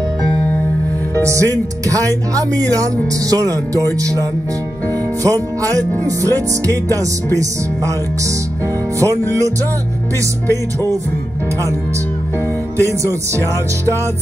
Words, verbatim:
sind kein Amiland, sondern Deutschland. Vom alten Fritz geht das bis Marx, von Luther bis Beethoven, Kant. Den Sozialstaat